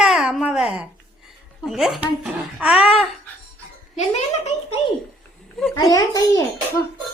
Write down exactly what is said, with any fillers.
அம்மாவை அங்க ஆ என்ன என்ன கை கை அது ஏன் கையே